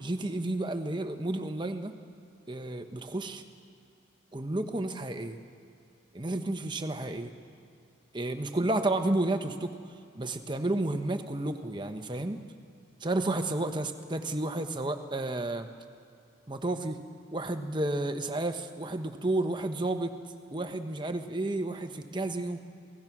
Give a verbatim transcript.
جي تي اي في بقى اللي هي مود الاونلاين ده، آه، بتخش كلكم ناس حقيقيه، الناس اللي بتمشي في الشارع حقيقيه، آه، مش كلها طبعا، في بوتات وستوك، بس بتعملوا مهمات كلكم يعني، فاهم؟ مش عارف، واحد سواق تاس- تاكسي، واحد سواق آه، مطافي، واحد آه، اسعاف، واحد دكتور، واحد ضابط، واحد مش عارف ايه، واحد في الكازينو،